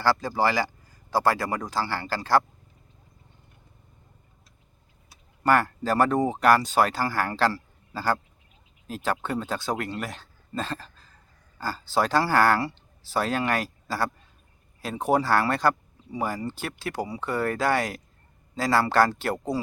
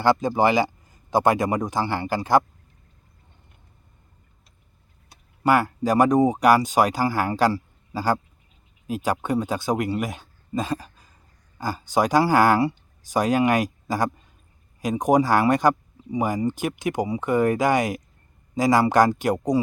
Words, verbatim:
ครับเรียบร้อยแล้วต่อไปเดี๋ยวมาดูทางหางกันครับมาเดี๋ยวมาดูการสอยทางหางกันนะครับนี่จับขึ้นมาจากสวิงเลยนะอ่ะสอยทางหางสอยยังไงนะครับเห็นโคนหางไหมครับเหมือนคลิปที่ผมเคยได้แนะนำการเกี่ยวกุ้ง